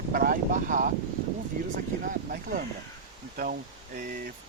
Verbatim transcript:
para barrar o vírus aqui na, na Irlanda. Então, é,